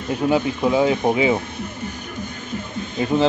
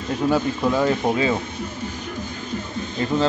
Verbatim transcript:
Es una pistola de fogueo. Es una